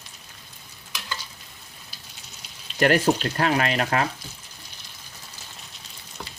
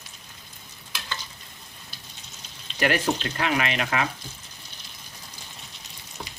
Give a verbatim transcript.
จะได้สุกถึงข้างในนะครับ